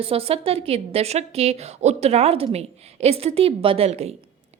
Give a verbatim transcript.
उन्नीस सौ सत्तर के दशक के उत्तरार्ध में स्थिति बदल गई।